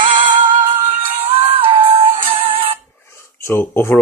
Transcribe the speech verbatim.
So overall